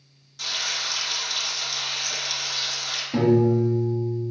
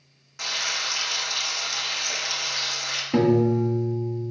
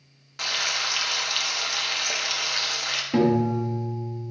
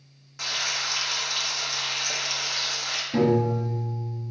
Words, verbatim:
(no speech)